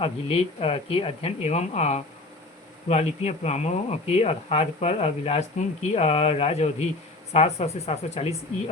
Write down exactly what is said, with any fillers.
अभिलेख के अध्ययन एवं पुरालिपियाँ प्रमाणों के आधार पर विलासतुंग की राज अवधि सात सौ से सात सौ चालीस ई